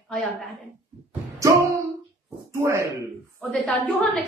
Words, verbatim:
ajantähden. John twelve. Otetaan Johanneksen